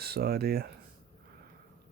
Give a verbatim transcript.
Saudi.